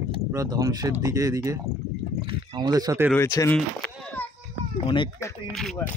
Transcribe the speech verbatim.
পুরো ধ্বংসের দিকে। এদিকে আমাদের সাথে রয়েছেন অনেক